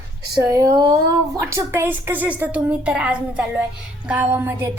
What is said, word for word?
So WhatsApp गाईस, कसे असता तुम्ही? तर आज मी चाललो आहे गावामध्ये.